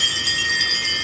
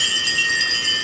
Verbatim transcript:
(no speech)